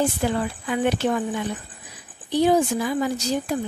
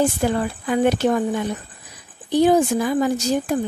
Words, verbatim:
Praise the lord. అందరికీ వందనాలు. ఈ రోజున మన జీవితంలో